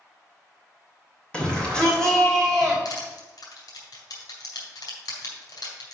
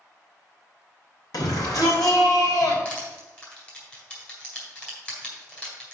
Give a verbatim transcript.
Come on!